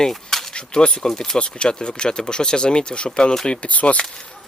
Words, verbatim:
Щоб тросиком підсос включати, виключати, бо щось я замітив, що певно той підсос